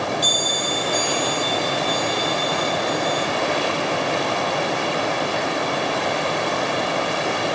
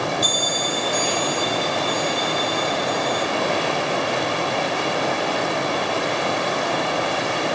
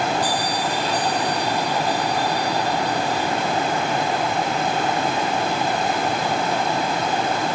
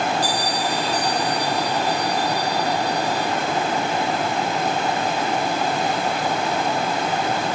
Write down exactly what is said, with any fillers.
(no speech)